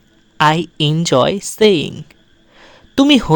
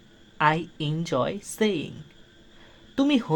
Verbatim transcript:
I enjoy saying. তুমি